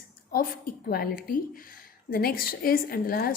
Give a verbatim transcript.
of equality. The next is, and the last